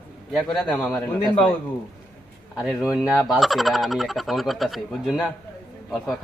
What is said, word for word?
ইয়া করে দাম আমারে কোন দিন বাবু আরে রোন না বালছিরা আমি একটা ফোন করতেছি বুঝছো না অল্প